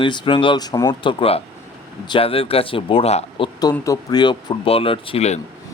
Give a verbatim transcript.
east Bengal সমর্থকরা যাদের কাছে বোরহা অত্যন্ত প্রিয় ফুটবলার ছিলেন,